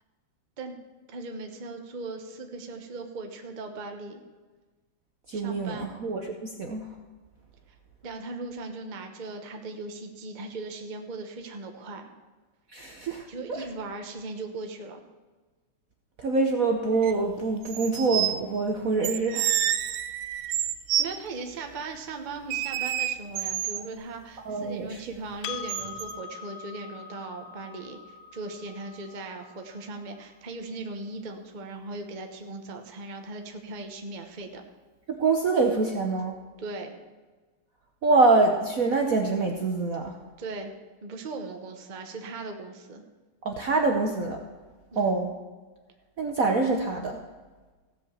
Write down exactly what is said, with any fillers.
但他就每次要坐四个小时的火车到巴黎救命啊！上班，我是不行。然后他路上就拿着他的游戏机，他觉得时间过得非常的快，就一玩儿时间就过去了。他为什么不不不工作不或或者是没有，他已经下班，上班和下班的时候呀，比如说他四点钟起床，六点钟坐火车，九点钟到巴黎，这个时间他就在火车上面，他又是那种一等座，然后又给他提供早餐，然后他的车票也是免费的。是公司给付钱吗？对我去，那简直美滋滋啊！对，不是我们公司啊，是他的公司。哦，他的公司。哦，那你咋认识他的？